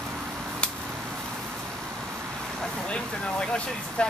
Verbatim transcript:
I blinked and I'm like, oh shit, he's attacking.